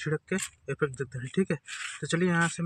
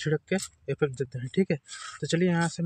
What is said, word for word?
छिड़क के इफेक्ट देते हैं। ठीक है, तो चलिए यहाँ से